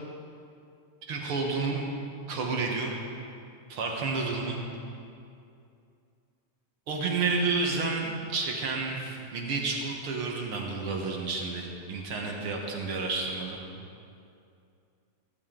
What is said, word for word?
Türk olduğumu kabul ediyorum. Farkındadır mı? O günleri bir özlem çeken milliyetçi grupta gördüm ben Bulgarların içinde. İnternette yaptığım bir araştırmada.